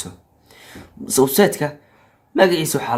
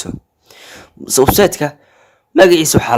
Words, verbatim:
website-ka magaciisa waxaa